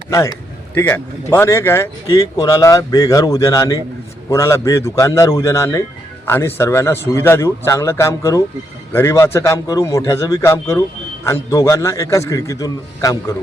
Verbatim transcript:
नाही, ठीक आहे. पण एक आहे की कोणाला बेघर होऊ देणार नाही, कोणाला बेदुकानदार होऊ देणार नाही आणि सर्वांना सुविधा देऊ, चांगलं काम करू, गरिबाचं काम करू, मोठ्याचं बी काम करू आणि दोघांना एकाच खिडकीतून काम करू.